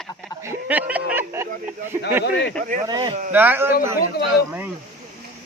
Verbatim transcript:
Đã ơn